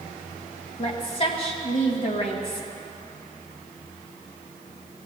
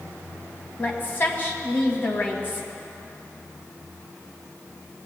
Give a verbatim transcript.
Let such leave the ranks.